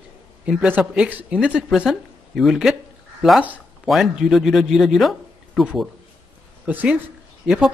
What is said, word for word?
In place of x in this expression, you will get plus zero point zero zero zero zero two four. So since f of